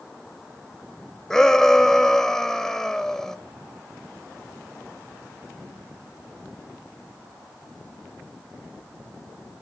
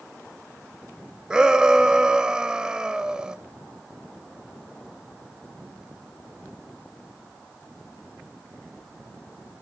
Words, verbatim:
(no speech)